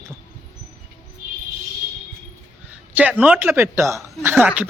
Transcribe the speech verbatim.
నోట్లో పెట్టా అట్లా